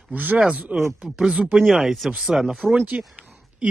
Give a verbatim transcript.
вже призупиняється все на фронті.